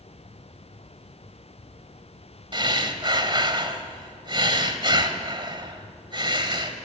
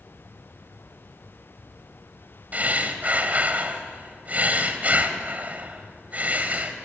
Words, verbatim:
(no speech)